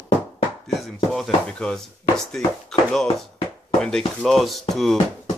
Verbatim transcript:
This is important because they stay close. When they close to